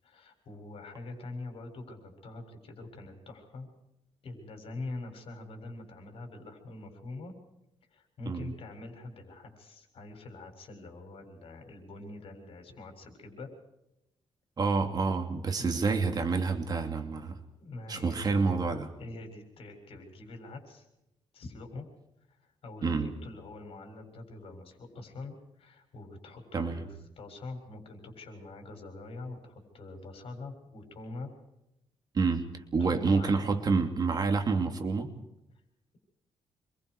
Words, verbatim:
وحاجة تانية برضو جربتها قبل كده وكانت تحفة، اللازانيا نفسها بدل ما تعملها باللحمة المفرومة ممكن امم. تعملها بالعدس. عارف العدس اللي هو ال- البني ده اللي اسمه عدس بجبة؟ اه اه، بس ازاي هتعملها بده؟ انا ما ما مش هي متخيل دي الموضوع ده. هي دي التركة. بتجيب العدس تسلقه، أو لو جبته امم. اللي هو المعلب ده بيبقى مسلوق أصلا، وبتحطه عادي تمام. في طاسة. ممكن تبشر معاه جزراية وتحط بصلة وتومة. امم. تحطهم وممكن عليه. احط م- معاه لحمة مفرومة.